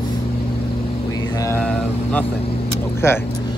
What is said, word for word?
We have nothing. Okay.